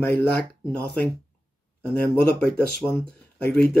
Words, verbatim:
I lack nothing. And then what about this one? I read this.